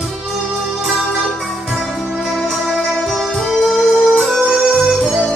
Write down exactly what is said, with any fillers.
(no speech)